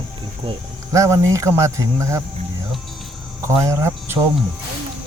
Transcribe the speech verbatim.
และวันนี้ก็มาถึงนะครับเดี๋ยวคอยรับชม